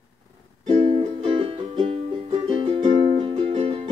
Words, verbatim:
(no speech)